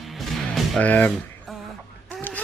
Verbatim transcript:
Um,